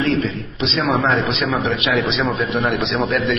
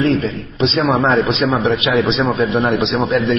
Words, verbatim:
liberi, possiamo amare, possiamo abbracciare, possiamo perdonare, possiamo perdere